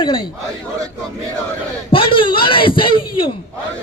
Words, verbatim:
பாடுகளை செய்யும்